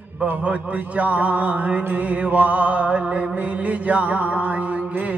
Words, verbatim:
बहुत चाहने वाले मिल जाएंगे।